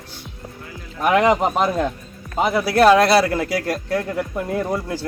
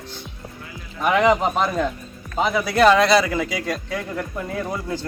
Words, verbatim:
அழகாக பா பாருங்கள், பார்க்குறதுக்கே அழகாக இருக்குண்ணே. கேக்கு கேக்கு கட் பண்ணி ரோல் பண்ணி வச்சுருக்கேன்.